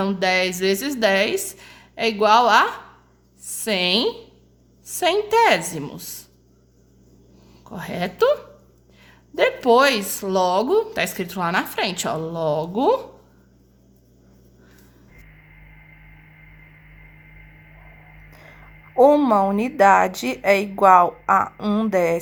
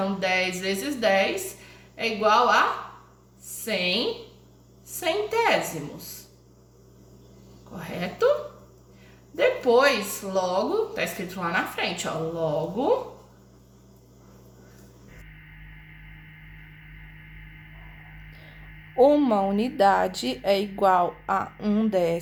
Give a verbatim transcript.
Então, dez vezes dez é igual a cem centésimos. Correto? Depois, logo, tá escrito lá na frente, ó, logo uma unidade é igual a um décimo.